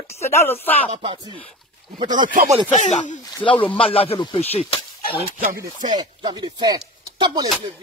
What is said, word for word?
C'est dans le sang. Ça va partir. Vous pouvez t'entendre comment les fesses là. C'est là où le mal là vient le péché. J'ai envie de faire. J'ai envie de faire. Tape-moi les yeux.